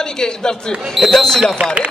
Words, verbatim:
che darsi, e darsi da fare.